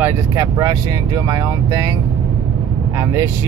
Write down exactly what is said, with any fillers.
I just kept brushing, doing my own thing, and this